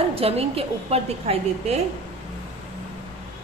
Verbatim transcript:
जमीन के ऊपर दिखाई देते